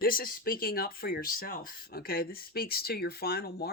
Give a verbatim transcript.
This is speaking up for yourself, okay? This speaks to your final mark.